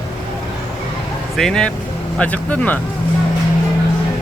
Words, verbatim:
Zeynep, acıktın mı?